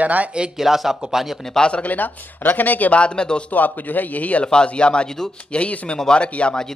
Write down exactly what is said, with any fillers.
जाना है। एक गिलास आपको पानी अपने पास रख लेना। रखने के बाद में दोस्तों आपको जो है यही अल्फाज या माजिदू, यही इसमें मुबारक या माजिद